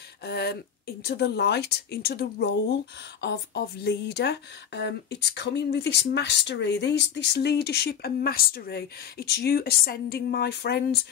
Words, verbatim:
um, into the light, into the role of, of leader. Um, it's coming with this mastery, these, this leadership and mastery. It's you ascending, my friends.